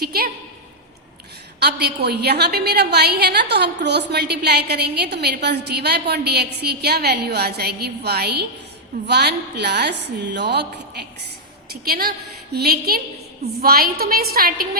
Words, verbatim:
ठीक है। अब देखो यहाँ पे मेरा y है ना, तो हम क्रॉस मल्टीप्लाई करेंगे तो मेरे पास D Y upon D x की क्या वैल्यू आ जाएगी, y one plus log x, ठीक है ना। लेकिन y तो मैं स्टार्टिंग में